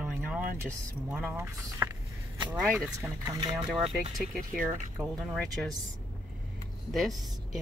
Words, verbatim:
going on, just one-offs. All right, it's going to come down to our big ticket here, Golden Riches. This is